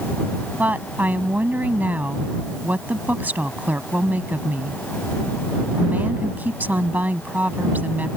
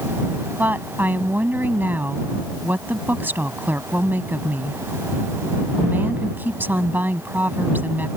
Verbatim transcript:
But I am wondering now what the bookstall clerk will make of me. A man who keeps on buying proverbs and